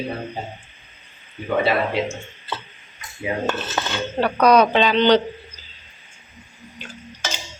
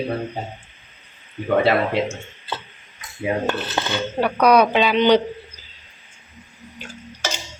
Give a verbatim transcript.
มันกันอยู่กับอาจารย์ลองเพชรเดี๋ยวแล้วก็ปลาหมึก